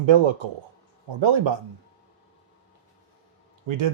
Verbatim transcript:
umbilical or belly button. We did